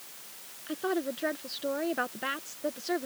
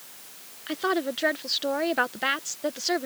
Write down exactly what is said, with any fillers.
I thought of a dreadful story about the bats that the servants